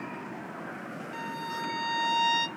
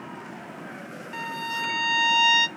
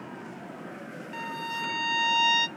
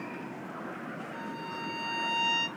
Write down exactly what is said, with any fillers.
(no speech)